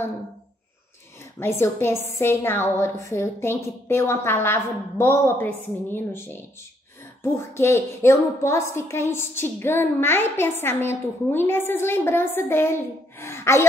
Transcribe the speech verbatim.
Mas eu pensei na hora, eu falei, eu tenho que ter uma palavra boa para esse menino, gente. Porque eu não posso ficar instigando mais pensamento ruim nessas lembranças dele. Aí